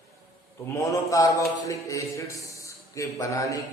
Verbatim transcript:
तो monocarboxylic acids के बनाने